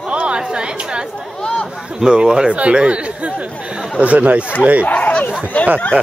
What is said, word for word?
Oh, hasta entra. No, what a plate. That's a nice plate.